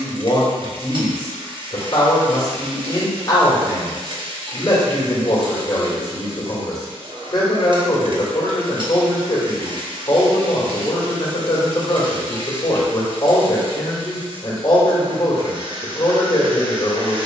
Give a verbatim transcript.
want these. The power must be in our hands. Let's give them more fresh delegates to reach the Congress. Federal projects workers and soldiers' deputies call on one to represent the peasants of Russia to support with all their energy and all their devotion the proletariat revolution.